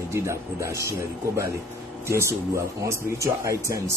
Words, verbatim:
dídàkudà ṣe ẹ̀rí kó ba lè jẹ́ sí Olúwa àwọn spiritual items